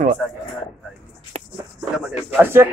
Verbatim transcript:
Asyik